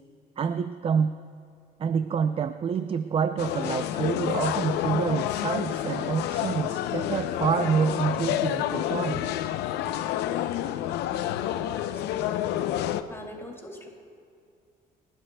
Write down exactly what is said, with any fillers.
and the, com- and the contemplative quiet of a library often trigger insights and connections that are far more intuitive and profound.